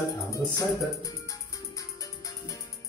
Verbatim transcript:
andere Seite.